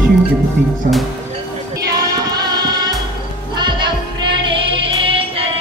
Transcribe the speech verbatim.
Huge empathy, so